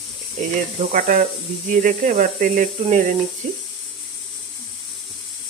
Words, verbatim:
এই যে ধোকাটা ভিজিয়ে রেখে এবার তেলে একটু নেড়ে নিচ্ছি।